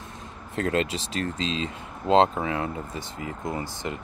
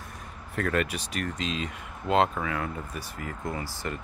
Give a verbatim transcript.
Figured I'd just do the walk around of this vehicle instead of